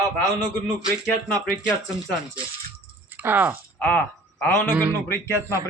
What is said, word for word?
ભાવનગર નું પ્રખ્યાત માં પ્રખ્યાત સમસાન છે. હા હા ભાવનગર નું પ્રખ્યાત માં